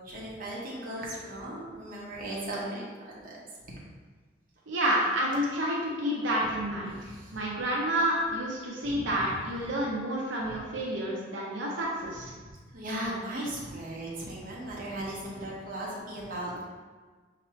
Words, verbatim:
And if anything goes wrong, remember it's okay on this. Yeah, I will try to keep that in mind. My grandma used to say that you learn more from your failures than your success. Yeah, wise words. My grandmother had a similar philosophy about